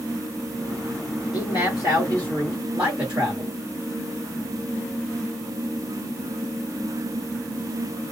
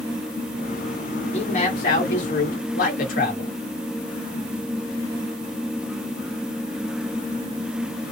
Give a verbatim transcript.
He maps out his route like a traveler.